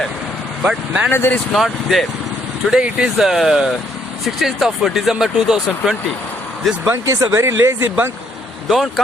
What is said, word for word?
but manager is not there. Today it is uh, sixteenth of December two thousand twenty. This bunk is a very lazy bunk. Don't come.